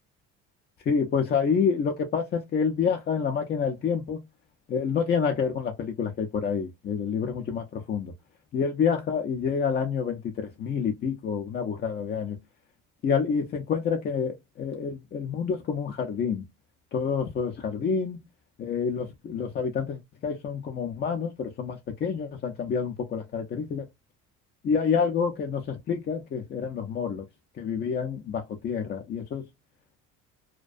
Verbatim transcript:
Sí, pues ahí lo que pasa es que él viaja en la máquina del tiempo. Él no tiene nada que ver con las películas que hay por ahí. El libro es mucho más profundo. Y él viaja y llega al año veintitrés mil y pico, una burrada de años. Y, al- y se encuentra que eh, el, el mundo es como un jardín. Todo, todo es jardín. Eh, los, los habitantes que hay son como humanos, pero son más pequeños. Nos han cambiado un poco las características. Y hay algo que nos explica que eran los Morlocks, que vivían bajo tierra. Y esos